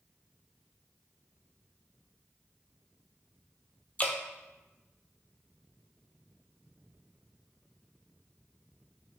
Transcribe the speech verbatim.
(no speech)